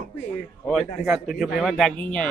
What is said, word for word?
Oh, tingkat tujuh puluh lima dagingnya ya.